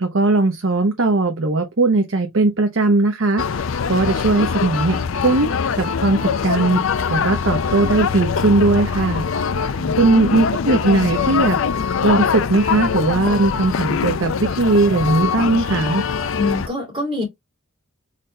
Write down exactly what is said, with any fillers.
แล้วก็ลองซ้อมตอบหรือว่าพูดในใจเป็นประจำนะคะก็จะช่วยให้สมองเนี่ยคุ้นกับความกดดันแล้วก็ตอบโต้ได้ดีขึ้นด้วยค่ะคุณมีเทคนิคไหนที่อยากลองฝึกไหมคะหรือว่ามีคำถามเกี่ยวกับวิธีเหล่านี้บ้างไหมคะอืมก็ก็มี